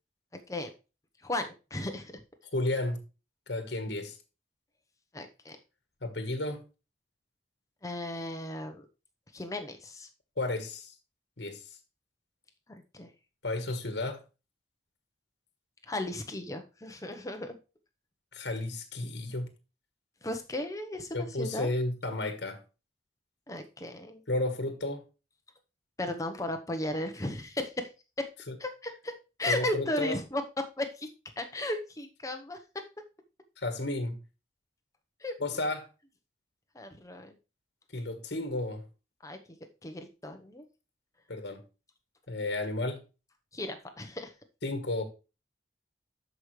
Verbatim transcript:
Ok. Juan. Julián, cada quien diez. Ok. Apellido. Eh, Jiménez. Juárez, diez. Ok. País o ciudad. Jalisquillo. Jalisquillo. Pues, ¿qué es una Yo ciudad? puse Jamaica. Ok. Flor o fruto. Perdón por apoyar el, Flor o el fruto. turismo mexicano. Jicama. Jazmín. Cosa. Jarrón. Pilotzingo. Ay, qué, qué gritón, ¿eh? Perdón. Eh, animal. Jirafa. Cinco.